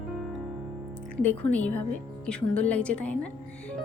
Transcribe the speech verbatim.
দেখুন এইভাবে কি সুন্দর লাগছে, তাই না?